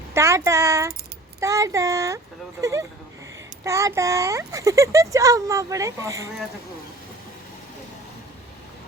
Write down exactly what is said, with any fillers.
tata tata tata চ মা পড়ে